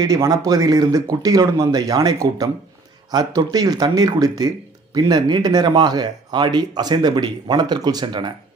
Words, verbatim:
தேடி வனப்பகுதியிலிருந்து குட்டிகளுடன் வந்த யானை கூட்டம் அத்தொட்டியில் தண்ணீர் குடித்து பின்னர் நீண்ட நேரமாக ஆடி அசைந்தபடி வனத்திற்குள் சென்றன.